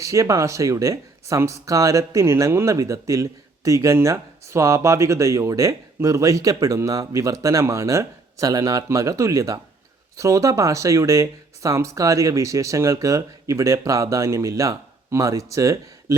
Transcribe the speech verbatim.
ഭാഷയുടെ സംസ്കാരത്തിനിണങ്ങുന്ന വിധത്തിൽ തികഞ്ഞ സ്വാഭാവികതയോടെ നിർവഹിക്കപ്പെടുന്ന വിവർത്തനമാണ് ചലനാത്മക തുല്യത. ശ്രോതഭാഷയുടെ സാംസ്കാരിക വിശേഷങ്ങൾക്ക് ഇവിടെ പ്രാധാന്യമില്ല. മറിച്ച്